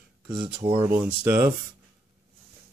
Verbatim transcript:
because it's horrible and stuff.